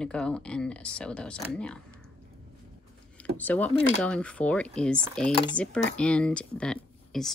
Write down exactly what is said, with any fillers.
to go and sew those on now. So what we're going for is a zipper end that is